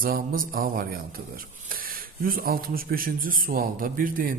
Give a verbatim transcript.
Cavabımız A variantıdır. yüz altmış beşinci sualda bir D N